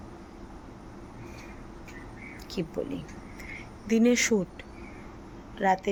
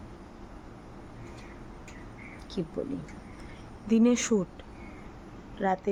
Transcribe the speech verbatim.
কি বলি, দিনে শ্যুট, রাতে